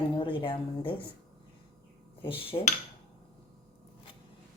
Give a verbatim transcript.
അഞ്ഞൂറ് ഗ്രാമുണ്ട് ഫിഷ്.